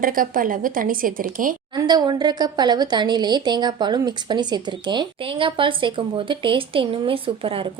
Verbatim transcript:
ஒன்றரை கப் அளவு தண்ணி சேர்த்துருக்கேன். அந்த ஒன்றரை கப் அளவு தண்ணியிலேயே தேங்காய் பாலும் மிக்ஸ் பண்ணி சேர்த்துருக்கேன். தேங்காய் பால் சேர்க்கும் போது டேஸ்ட் இன்னுமே சூப்பராக இருக்கும்.